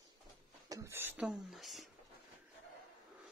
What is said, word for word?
Тут что у нас?